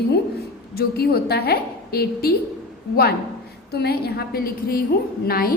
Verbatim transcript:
हूँ जो कि होता है इक्यासी। तो मैं यहाँ पे लिख रही हूँ नाइन